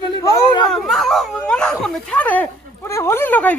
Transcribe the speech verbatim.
মনা ছাড়ে ওরে হোলি লাগাই